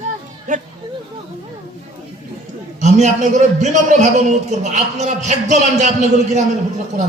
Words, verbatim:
আমি আপনাদের বিনম্র ভাবে অনুরোধ করবো, আপনারা ভাগ্যবান যে আপনাদের গ্রামের ভিতরে কোরআন